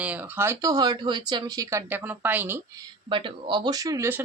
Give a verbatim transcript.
হয়তো হার্ট হয়েছে, আমি সেই কার্ডটা এখনো পাইনি, বাট অবশ্যই রিলেশন